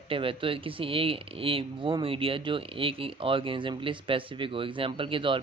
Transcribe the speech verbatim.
Active है तो किसी एक, एक वो मीडिया जो एक ऑर्गेनिज्म के लिए स्पेसिफिक हो। एग्जांपल के तौर